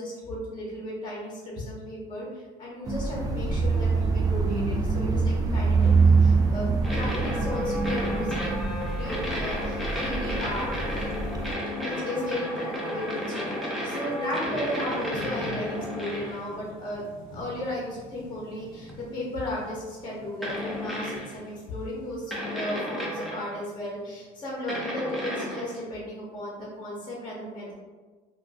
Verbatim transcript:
just put little bit tiny strips of paper, and you just have to make sure that you can rotate it. So it is like kinetic. Uh, kinetics also we are using three D art, which is like so that way art also I can explain it now. But uh, earlier I used to think only the paper artists can do that, and now since I'm exploring those uh, forms of art as well, so I'm learning that it's just depending upon the concept and the method